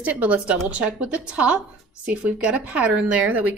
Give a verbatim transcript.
it, but let's double check with the top, see if we've got a pattern there that we